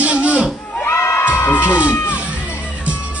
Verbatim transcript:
Okay.